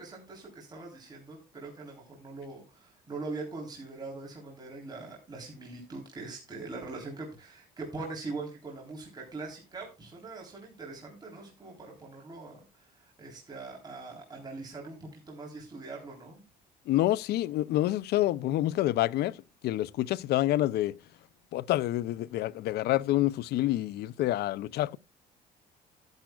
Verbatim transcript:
interesante eso que estabas diciendo, creo que a lo mejor no lo, no lo había considerado de esa manera, y la, la similitud, que este, la relación que, que pones igual que con la música clásica, pues suena, suena interesante, ¿no? Es como para ponerlo a, este, a, a analizarlo un poquito más y estudiarlo, ¿no? No, sí, no has escuchado por ejemplo, música de Wagner, que lo escuchas y te dan ganas de, de, de, de, de agarrarte un fusil y irte a luchar